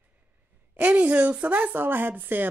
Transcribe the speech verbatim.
Anywho, so that's all I had to say